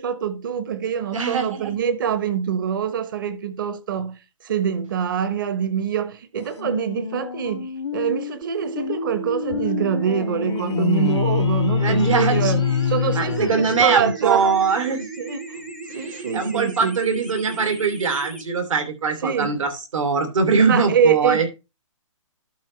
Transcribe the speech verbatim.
fatto tu, perché io non sono per niente avventurosa, sarei piuttosto sedentaria di mio e dopo di difatti, ehm, mi succede sempre qualcosa di sgradevole quando mi muovo, non ti spiego, Viaggi. sono Ma sempre più secondo me è un scoraggia po' sì, sì, sì, è un po' il sì, fatto sì. che bisogna fare quei viaggi, lo sai che qualcosa Sì, andrà storto prima ma o e e poi.